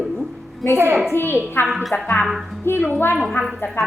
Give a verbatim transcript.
ในส่วนที่ทำกิจกรรมที่รู้ว่าหนูทำกิจกรรม